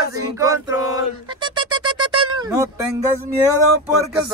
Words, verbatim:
sin control. No tengas miedo porque